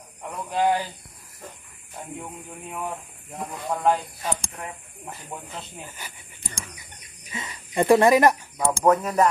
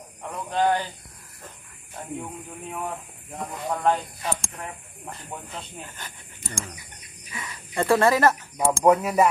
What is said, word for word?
Halo guys, Tanjung Junior, jangan lupa like, subscribe, masih boncos nih. Itu nari nak, babonnya ndak.